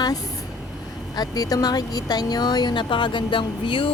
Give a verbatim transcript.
At dito makikita nyo yung napakagandang view